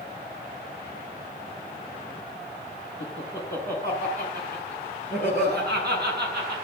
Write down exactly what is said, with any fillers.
(no speech)